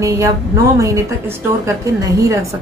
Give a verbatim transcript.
या नौ महीने तक स्टोर करके नहीं रख सकते।